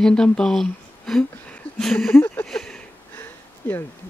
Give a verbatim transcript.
Hinterm Baum. Ja.